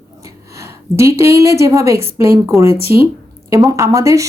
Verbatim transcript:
ডিটেইলে যেভাবে এক্সপ্লেইন করেছি এবং আমাদের